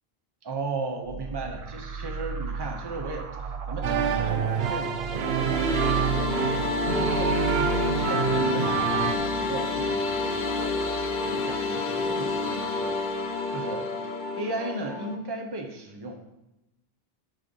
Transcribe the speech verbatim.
哦，我明白了。其实其实你看啊，其实我也怎么讲呢？其实我是认同的，就是说这个如果说你有一些人生啊，他只不过呃怎么讲呢？只不过就是就是 A I 呢应该被使用。